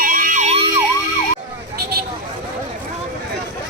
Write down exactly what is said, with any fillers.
(no speech)